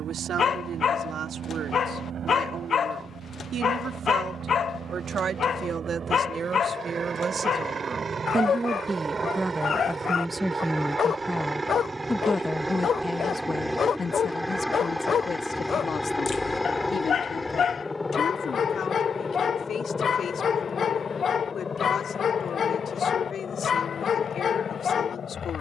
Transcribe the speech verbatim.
was sounded in his last words, my own world. He never felt or tried to feel that this narrow sphere was his own world. Then he would be a brother of whom Sir Hugh might be proud, a brother who would pay his way and settle his points of whist if he lost them, even to a brother. Turned from the counter, he came face to face with a woman who had paused in the doorway to survey the scene with an air of sullen scorn.